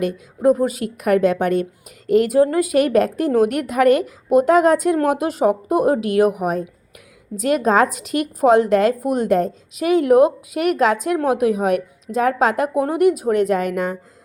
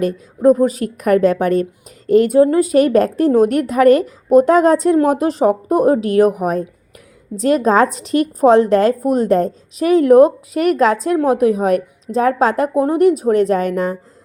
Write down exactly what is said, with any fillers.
প্রভুর শিক্ষার ব্যাপারে। এই জন্য সেই ব্যক্তি নদীর ধারে পোতা গাছের মতো শক্ত ও দৃঢ় হয়। যে গাছ ঠিক ফল দেয়, ফুল দেয়, সেই লোক সেই গাছের মতোই হয়, যার পাতা কোনোদিন ঝরে যায় না।